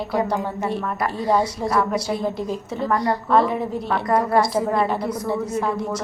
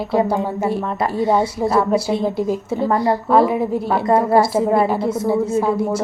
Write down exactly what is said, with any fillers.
కొంతమంది అన్నమాట ఈ రాశిలో జన్మించినటువంటి వ్యక్తులు మనకు ఆల్రెడీ వీరి ఎంతో కష్టపడి అనుకున్నది సాధించి